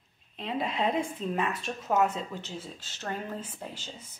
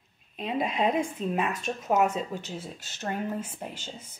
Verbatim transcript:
And ahead is the master closet, which is extremely spacious.